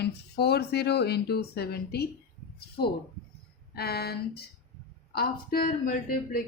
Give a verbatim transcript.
forty into seventy-four, and after multiplication